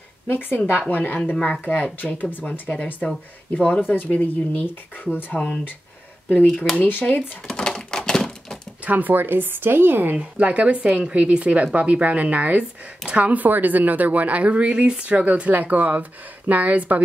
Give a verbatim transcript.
Mixing that one and the Marca Jacobs one together, so you've all of those really unique, cool toned, bluey greeny shades. Tom Ford is staying. Like I was saying previously about Bobbi Brown and NARS, Tom Ford is another one I really struggle to let go of. NARS, Bobbi